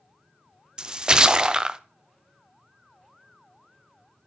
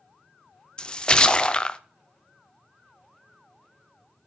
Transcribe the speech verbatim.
(no speech)